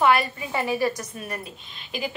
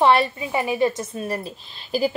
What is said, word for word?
Foil print అనేది వచ్చేస్తుందండి. ఇది